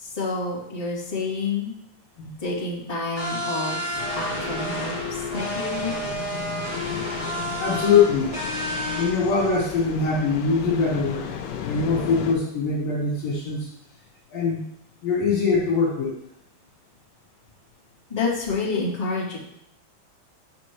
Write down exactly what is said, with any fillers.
So you're saying taking time off after naps, I think? Absolutely. When you're well rested and happy, you do better work. You're more focused, you make better decisions, and you're easier to work with. That's really encouraging.